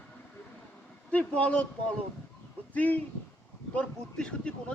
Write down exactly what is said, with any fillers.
তুই বলত বলত বুদ্ধি তোর বুদ্ধি শুদ্ধি কোনো